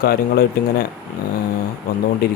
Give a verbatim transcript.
കാര്യങ്ങളായിട്ട് ഇങ്ങനെ വന്നുകൊണ്ടിരിക്കും.